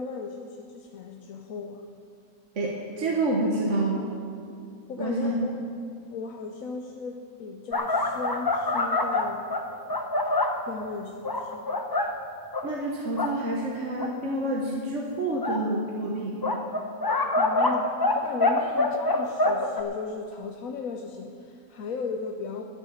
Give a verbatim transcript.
那你是不是之前还是之后啊？诶，这个我不知道，我感觉我好像我我好像是比较先听到标热气息。那就曹操还是他《标热气》之后的作品。嗯，我感觉那一段时期就是曹操那段时期，还有一个比较